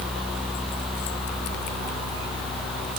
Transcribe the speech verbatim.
(no speech)